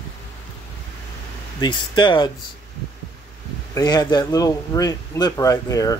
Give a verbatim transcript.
the studs, they had that little lip right there,